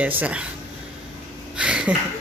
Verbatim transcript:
Yes.